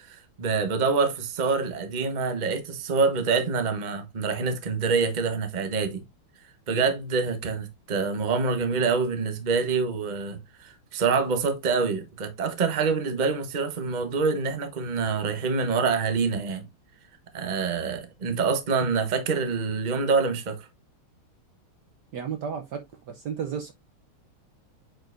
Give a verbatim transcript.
ب- بدور في الصور القديمة، لقيت الصور بتاعتنا لما كنا رايحين اسكندرية كده واحنا في إعدادي. بجد كانت مغامرة جميلة أوي بالنسبة لي، وبصراحة اتبسطت أوي. كانت أكتر حاجة بالنسبة لي مثيرة في الموضوع إن إحنا كنا رايحين من ورا أهالينا يعني. آه، أنت أصلا فاكر اليوم ده ولا مش فاكره؟ يا عم طبعا فاكره، بس انت ازاي